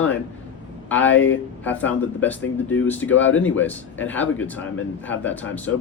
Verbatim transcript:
time, I have found that the best thing to do is to go out anyways and have a good time and have that time sober.